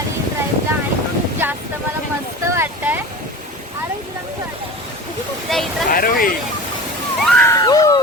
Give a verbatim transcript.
ड्राईव्हला आणि खूप जास्त मला मस्त वाटतंय. आरोही